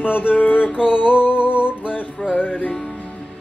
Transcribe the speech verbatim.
Mother called last Friday.